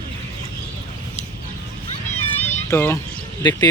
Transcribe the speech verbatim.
তো দেখতে